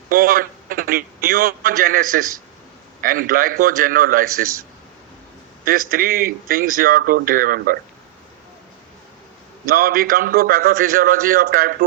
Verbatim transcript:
glyconeogenesis and glycogenolysis. These three things you have to remember. Now we come to pathophysiology of type two